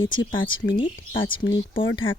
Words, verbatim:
দিয়েছি পাঁচ মিনিট। পাঁচ মিনিট পর ঢাক